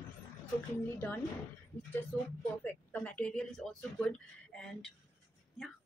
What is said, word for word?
so cleanly done. It's just so perfect. The material is also good, and yeah.